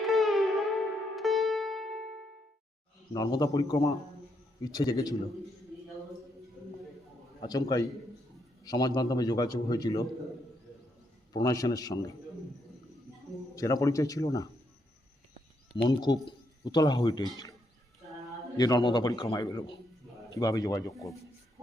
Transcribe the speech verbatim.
নর্মদা পরিক্রমা ইচ্ছে জেগেছিল, আচমকাই সমাজ মাধ্যমে যোগাযোগ হয়েছিল প্রণয় সেনের সঙ্গে। চেনা পরিচয় ছিল না, মন খুব উতলা হয়ে উঠেছিল যে নর্মদা পরিক্রমায় বেরোবো, কীভাবে যোগাযোগ করব।